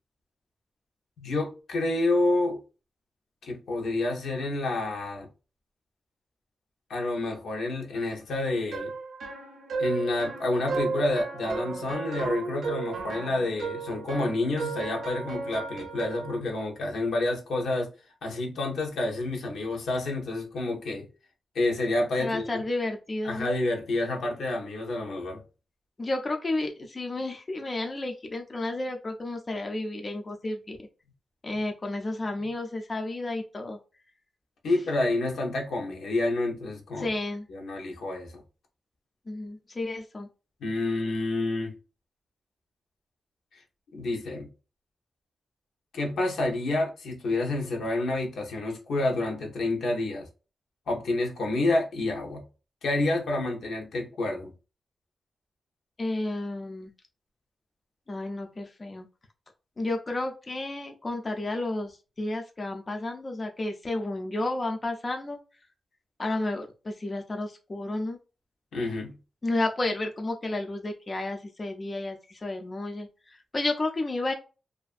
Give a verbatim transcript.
Yo creo que podría ser en la, a lo mejor en, en esta de, en la- alguna película de, de Adam Sandler, yo creo que a lo mejor en la de Son como niños, estaría padre como que la película esa porque como que hacen varias cosas así tontas que a veces mis amigos hacen, entonces como que eh, sería padre Va a estar tener, divertido, ajá, ¿no? divertida esa parte de amigos a lo mejor. Yo creo que vi- si me, si me dieran a elegir entre una serie, yo creo que me gustaría vivir en Gossip Girl, eh, con esos amigos, esa vida y todo. Sí, pero ahí no es tanta comedia, ¿no? Entonces como que Sí, yo no elijo eso. ujú, sí, eso. Mm, dice, ¿qué pasaría si estuvieras encerrado en una habitación oscura durante treinta días? Obtienes comida y agua. ¿Qué harías para mantenerte cuerdo? Em, ay, no, qué feo. Yo creo que contaría los días que van pasando, o sea, que según yo van pasando, a lo mejor pues sí va a estar oscuro, ¿no? Ujú. No voy a poder ver como que la luz de que hay, así se de día y así se de noche. Pues yo creo que me iba